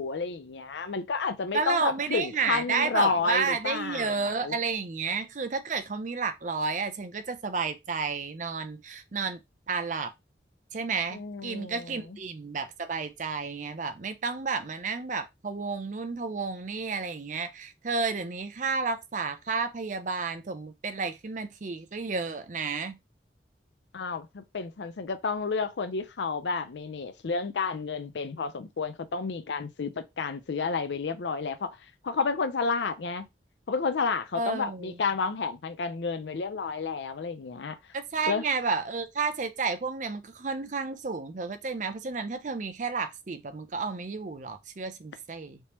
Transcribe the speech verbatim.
อะไรอย่างเงี้ยมันก็อาจจะไม่ก็เราต้องแบบไม่ได้ถึงหาพันได้แบร้บว่าอยหรือเปได้ล่าเยอะอะไรอย่างเงี้ยคือถ้าเกิดเขามีหลักร้อยอ่ะฉันก็จะสบายใจนอนนอนตาหลับใช่ไหมอืกินก็กินอิ่มมแบบสบายใจไงแบบไม่ต้องแบบมานั่งแบบพะวงนู่นพะวงนี่อะไรอย่างเงี้ยเธอเดี๋ยวนี้ค่ารักษาค่าพยาบาลสมมติเป็นอะไรขึ้นมาทีก็เยอะนะ อ้าวถ้าเป็นฉันฉันก็ต้องเลือกคนที่เขาแบบ manage เรื่องการเงินเป็นพอสมควรเขาต้องมีการซื้อประกันซื้ออะไรไปเรียบร้อยแล้วเพราะเพราะเขาเป็นคนฉลาดไงเขาเป็นคนฉลาดเเขาต้องแบบมีออการวางแผนทางการเงินไว้เรียบร้อยแล้วอะไรอย่างเงี้ยก็ใช่แล้วไงแบบเออค่าใช้จ่ายพวกเนี้ยมันก็ค่อนข้างสูงเธอเข้าใจไหมเพราะฉะนั้นถ้าเธอมีแค่หลักสิบแบบมันก็เอาไม่อยู่หรอกเชื่อฉันสิ